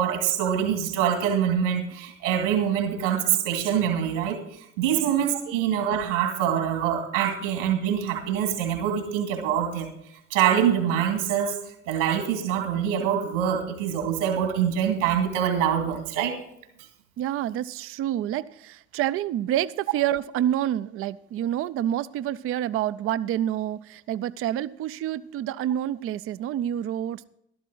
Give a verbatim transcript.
or exploring historical monument, every moment becomes a special memory, right? These moments stay in our heart forever and, and bring happiness whenever we think about them. Traveling reminds us that life is not only about work, it is also about enjoying time with our loved ones, right? Yeah, that's true. Like traveling breaks the fear of unknown. Like you know, the most people fear about what they know. Like, but travel push you to the unknown places, no new roads,